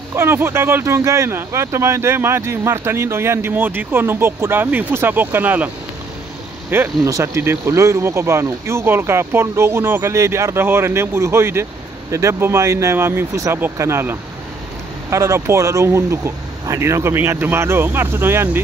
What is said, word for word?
kono fuɗɗagol tun gayna ɓattama nde madi martaniɗo yandi modi ko no bokkuɗa min fusa bokkanalam e ɗum no sattide ko loyru mako bano iwgol ka ponɗo uno ka leydi arda hoore nden ɓuuri hoyde te debbo ma innayi ma min fusa bokkanalam ara ɗo pooɗa ɗon hunduko andi noon komin adduma ɗo martuɗo yandi